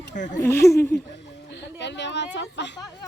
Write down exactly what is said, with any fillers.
กันเรียกว่าชอบปะ